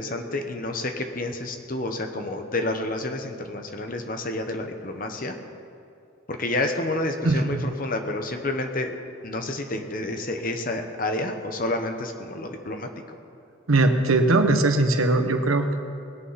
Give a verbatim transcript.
interesante y no sé qué pienses tú, o sea, como de las relaciones internacionales más allá de la diplomacia, porque ya es como una discusión muy profunda, pero simplemente no sé si te interese esa área o solamente es como lo diplomático. Mira, te tengo que ser sincero, yo creo